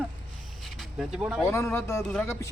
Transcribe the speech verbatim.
ਵਿੱਚ ਪਾਉਣਾ ਉਹਨਾਂ ਨੂੰ ਨਾ ਦੂਸਰਾ ਕਿ